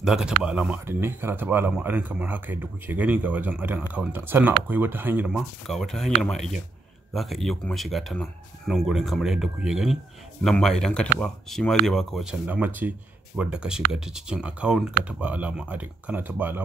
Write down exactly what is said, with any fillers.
za ka taɓa alama adin ne, kana taɓa alama adin kamar haka yadda kuke gani ga wajen adin account. Sannan akwai wata hanyar ma, ga wata hanyar ma again za ka iya kuma shiga ta nan nan gurin kamar yadda kuke gani. Nan ma idan ka taɓa shi ma zai baka waccan damar ce wadda ka shiga ta cikin account ka taɓa alama adin. Kana taɓa alama